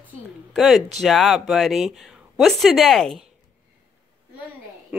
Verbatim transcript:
fifteen. Good job, buddy. What's today? Monday.